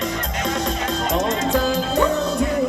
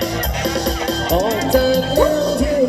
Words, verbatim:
ออกจากบ้านที่